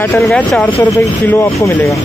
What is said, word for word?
Cattle का चार सौ रुपये किलो आपको मिलेगा।